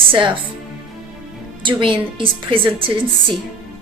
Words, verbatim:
served during his presidency.